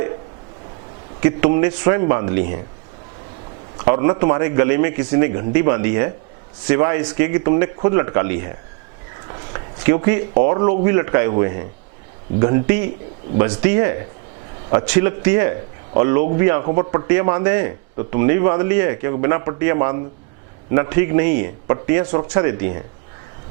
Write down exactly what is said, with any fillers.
कि तुमने स्वयं बांध ली हैं और न तुम्हारे गले में किसी ने घंटी बांधी है सिवाय इसके कि तुमने खुद लटका ली है, क्योंकि और लोग भी लटकाए हुए हैं। घंटी बजती है, अच्छी लगती है और लोग भी आंखों पर पट्टियां बांधे हैं, तो तुमने भी बांध ली है, क्योंकि बिना पट्टियां बांधना ठीक नहीं है। पट्टियां सुरक्षा देती हैं।